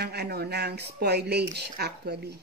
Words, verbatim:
ng ano ng spoilage actually.